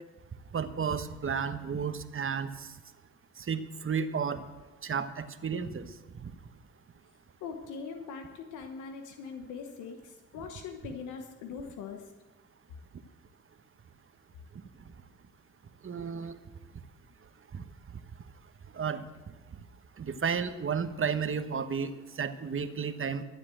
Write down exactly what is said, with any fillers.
purpose, plan routes, and s- seek free or chat experiences. Okay, back to time management basics. What should beginners do first? Uh, Define one primary hobby, set weekly time